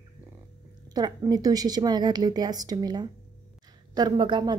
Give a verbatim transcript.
तर मी तुळशीची माळ घातली होती अष्टमीला. तर बघा माझं